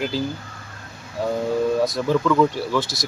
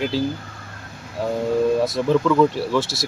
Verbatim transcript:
marketing अशा भरपूर गोष्टी गोष्टी